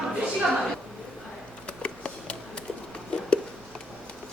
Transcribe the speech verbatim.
몇 시간 남았어요?